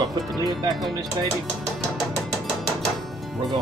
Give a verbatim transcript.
I'll put the lid back on this baby. We're going